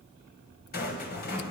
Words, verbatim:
(no speech)